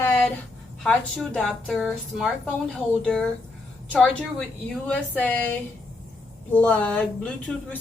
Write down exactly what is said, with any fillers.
hot shoe adapter, smartphone holder, charger with U S A plug, Bluetooth receiver.